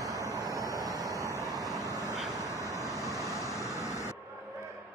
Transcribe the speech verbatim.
(no speech)